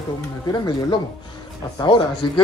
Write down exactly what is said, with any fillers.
me tienen medio el lomo hasta ahora, así que